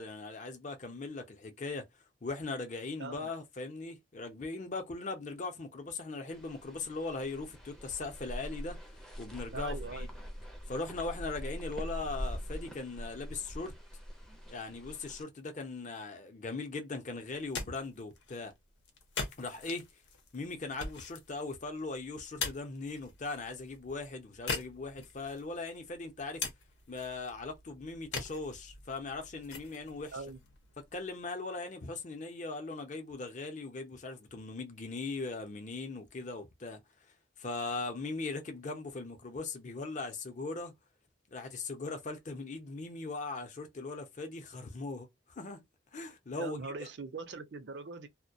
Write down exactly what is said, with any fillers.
انا عايز بقى اكمل لك الحكايه. واحنا راجعين كمل. بقى فاهمني، راكبين بقى كلنا بنرجعوا في ميكروباص، احنا رايحين بميكروباص اللي هو الهيروف التويوتا السقف العالي ده، وبنرجعوا ايوه فيه. ايوه. فروحنا واحنا راجعين، الولا فادي كان لابس شورت. يعني بص الشورت ده كان جميل جدا، كان غالي وبراند وبتاع. راح ايه، ميمي كان عاجبه الشورت قوي، فقال له ايوه الشورت ده منين وبتاع، انا عايز اجيب واحد ومش عايز اجيب واحد. فالولا يعني فادي انت عارف ما علاقته بميمي تشوش، فما يعرفش ان ميمي عينه وحشه. ايوه فاتكلم معاه الولا يعني بحسن نيه، وقال له انا جايبه ده غالي، وجايبه مش عارف ب تمنمية جنيه منين وكده وبتاع. فميمي راكب جنبه في الميكروباص بيولع السجوره، راحت السجاره فلتة من ايد ميمي، وقع على شورت الولا فادي خرموه. لا يا هو نهار جه اسود، وصلت للدرجه دي؟